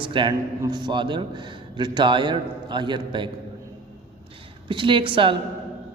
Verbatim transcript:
grandfather retired a year back. पिछले एक साल